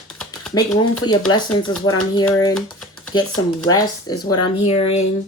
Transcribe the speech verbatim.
Make room for your blessings is what I'm hearing. Get some rest is what I'm hearing.